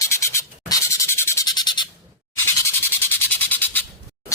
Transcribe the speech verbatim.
(no speech)